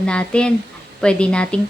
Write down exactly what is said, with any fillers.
natin. Pwede nating